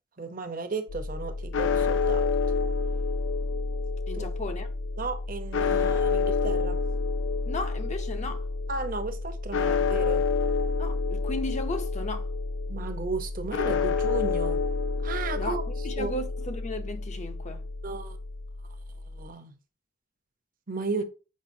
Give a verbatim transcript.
Ormai me l'hai detto, sono tipo sold out. In Giappone? No, in, in Inghilterra. No, invece no. Ah no, quest'altro non è vero. No, il quindici agosto no. Ma agosto, ma io leggo giugno. Ah, no, agosto. quindici agosto duemilaventicinque. No. Ma io